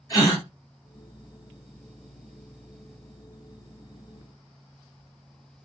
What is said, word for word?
(no speech)